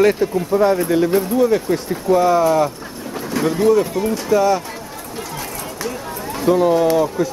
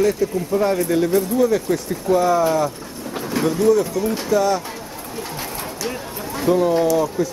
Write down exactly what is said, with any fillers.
Volete comprare delle verdure, questi qua, verdure, frutta, sono questi